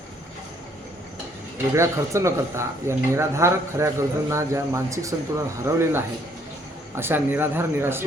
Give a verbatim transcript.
वेगळा खर्च न करता या निराधार खऱ्या गरजूंना ज्या मानसिक संतुलन हरवलेलं आहे अशा निराधार निराश्रित